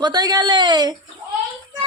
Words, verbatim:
কোথায় গেলে?